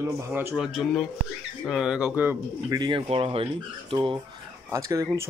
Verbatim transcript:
ভাঙাচোরার জন্য কাউকে ব্রিডিংয়ে করা হয়নি। তো আজকে দেখুন